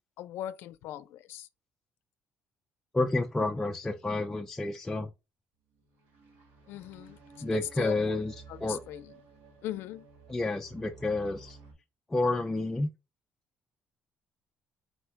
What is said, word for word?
a work in progress. Work in progress, if I would say so, Mm-hmm. But still a work in because progress for for you. Mm-hmm. yes, because for me,